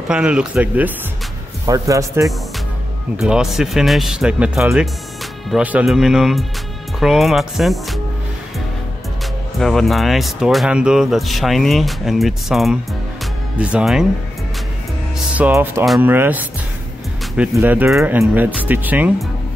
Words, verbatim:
The panel looks like this. Hard plastic, glossy finish like metallic, brushed aluminum, chrome accent. We have a nice door handle that's shiny and with some design. Soft armrest with leather and red stitching.